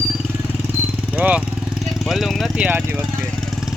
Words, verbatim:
જો બલૂંગ નથી આજે વખતે.